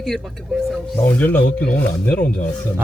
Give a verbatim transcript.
길밖에 볼 수 없어. 나 오늘 연락 없길래 오늘 안 내려온 줄 알았어.